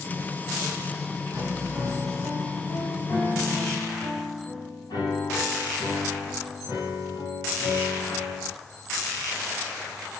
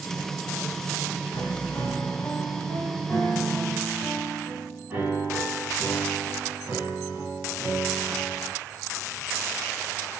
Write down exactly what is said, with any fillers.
(no speech)